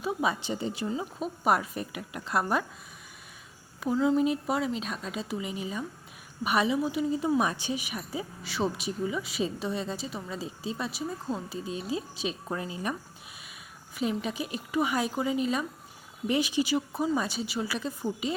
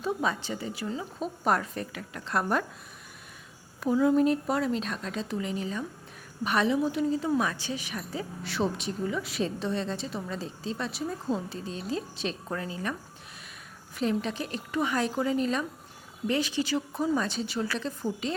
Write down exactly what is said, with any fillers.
তো বাচ্চাদের জন্য খুব পারফেক্ট একটা খাবার। পনেরো মিনিট পর আমি ঢাকাটা তুলে নিলাম। ভালো মতন কিন্তু মাছের সাথে সবজিগুলো সেদ্ধ হয়ে গেছে, তোমরা দেখতেই পাচ্ছ। আমি খুন্তি দিয়ে দিয়ে চেক করে নিলাম। ফ্লেমটাকে একটু হাই করে নিলাম। বেশ কিছুক্ষণ মাছের ঝোলটাকে ফুটিয়ে